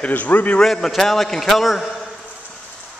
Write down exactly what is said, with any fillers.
It is ruby red metallic in color.